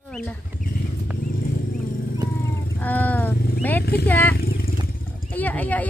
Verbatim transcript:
ờ bé thích chưa? Ây da, ây da, ây da.